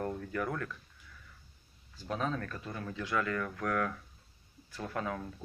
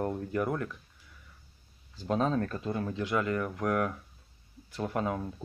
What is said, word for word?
Видеоролик с бананами, которые мы держали в целлофановом